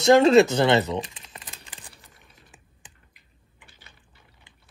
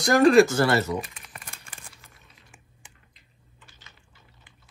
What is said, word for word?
シャンルーレットじゃないぞ。